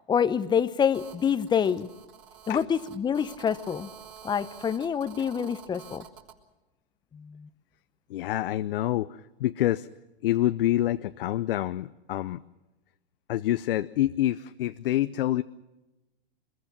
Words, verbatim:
Or if they say this day, it would be really stressful. Like for me, it would be really stressful. Yeah, I know, because it would be like a countdown. Um, as you said, i- if if they tell you